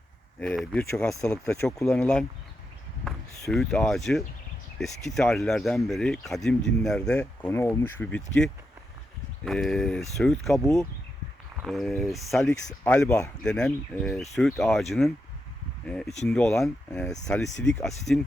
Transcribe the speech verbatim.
e, birçok hastalıkta çok kullanılan söğüt ağacı eski tarihlerden beri kadim dinlerde konu olmuş bir bitki. E, söğüt kabuğu e, Salix alba denen e, söğüt ağacının e, içinde olan e, salisilik asitin